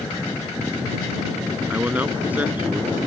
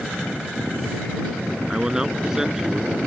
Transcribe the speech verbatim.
I will now present you